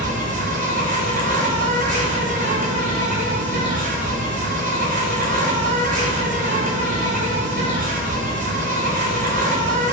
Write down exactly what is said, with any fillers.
(no speech)